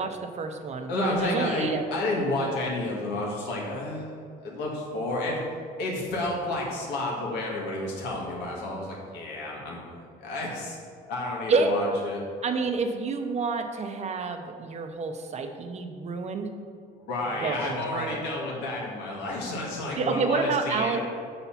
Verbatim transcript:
Watch the first one. That's what I'm saying. I, I didn't watch any of them. I was just like, uh, it looks boring. It, it felt like slop the way everybody was telling me about it. So I was like, yeah, I'm, I, I don't need it, to watch it. I mean, if you want to have your whole psyche ruined, right? Yeah, I've already dealt with that in my life. So it's like, okay, what about Alan?